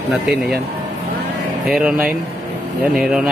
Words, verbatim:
natin, ayan. Hero nine. Yan, Hero nine.